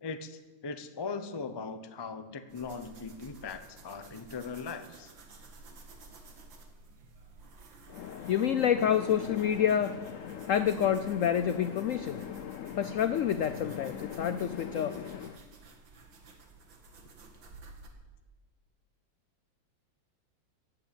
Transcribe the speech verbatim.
It's, it's also about how technology impacts our internal lives. You mean like how social media and the constant barrage of information? I struggle with that sometimes. It's hard to switch off.